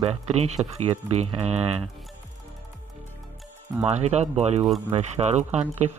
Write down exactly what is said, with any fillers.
बेहतरीन शख्सियत भी हैं। माहिरा बॉलीवुड में शाहरुख खान के